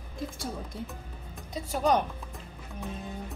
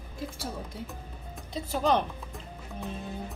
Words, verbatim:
텍스처가 어때? 텍스처가 음...